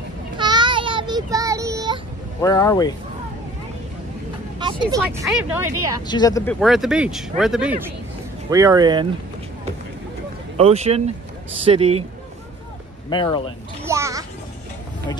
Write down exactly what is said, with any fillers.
Hi, everybody. Where are we? At She's like, I have no idea. She's at the. We're at the beach. We're, we're at the beach. beach. We are in Ocean City, Maryland. Yeah.